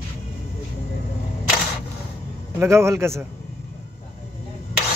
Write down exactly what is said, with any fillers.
लगाओ हल्का सा।